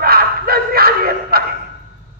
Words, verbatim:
आतलं ज्ञान येत नाही.